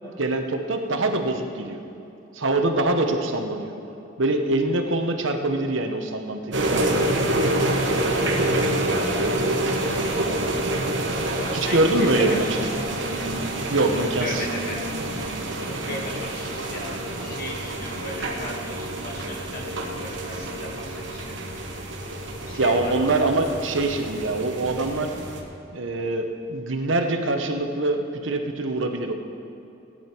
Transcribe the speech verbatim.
gelen topta daha da bozuk geliyor. Havada daha da çok sallanıyor. Böyle elinde koluna çarpabilir yani o sallantıyla. Hiç gördün mü böyle bir maçı? Yok, imkansız. Ya onlar ama şey şimdi ya, o, o adamlar e, günlerce karşılıklı pütüre pütüre vurabilir o.